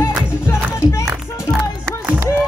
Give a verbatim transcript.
Ladies and gentlemen, make some noise for C.